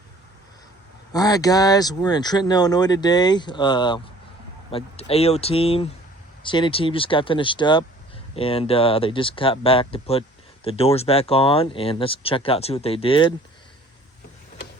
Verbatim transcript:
All right, guys, we're in Trenton, Illinois today. Uh, my A O team, Sandy team just got finished up, and uh, they just got back to put the doors back on, and let's check out and see what they did.